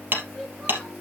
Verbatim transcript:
(no speech)